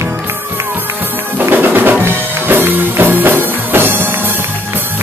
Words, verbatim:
(no speech)